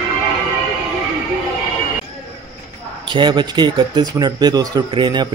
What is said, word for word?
छः बज के इकतीस मिनट पे दोस्तों ट्रेन है